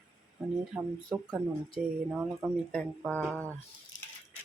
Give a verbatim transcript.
วันนี้ทำซุปขนุนเจเนาะแล้วก็มีแตงกวา